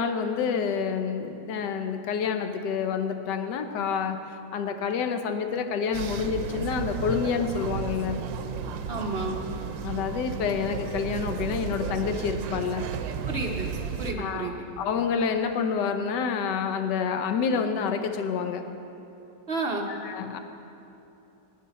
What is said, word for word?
நாள் வந்து கல்யாணத்துக்கு வந்துட்டாங்கன்னா கா அந்த கல்யாண சமயத்தில் கல்யாணம் முடிஞ்சிருச்சுன்னா அந்த கொழுந்தியான்னு சொல்லுவாங்கல்ல. ஆமாம். அதாவது இப்போ எனக்கு கல்யாணம் அப்படின்னா என்னோடய தங்கச்சி இருப்பாள்ல, புரியுது புரியுது புரியுது. அவங்கள என்ன பண்ணுவாருன்னா அந்த அம்மியில் வந்து அரைக்க சொல்லுவாங்க. ஆ